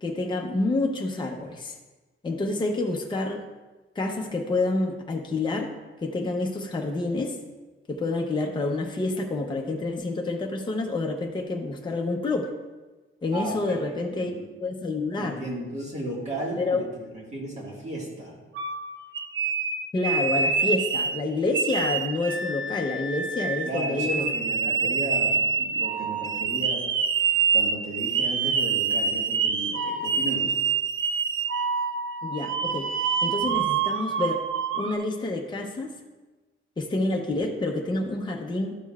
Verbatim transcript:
que tenga muchos árboles. Entonces hay que buscar casas que puedan alquilar, que tengan estos jardines, que puedan alquilar para una fiesta como para que entren ciento treinta personas, o de repente hay que buscar algún club. En ah, eso okay. de repente puedes ayudar. Entiendo. Entonces el local, pero te refieres a la fiesta. Claro, a la fiesta. La iglesia no es un local, la iglesia es claro, donde eso ellos... es lo que me refería, lo que me refería cuando te dije antes lo del local, ya te entendí. Ok, continuemos. Ya, ok. Entonces necesitamos ver una lista de casas que estén en alquiler, pero que tengan un jardín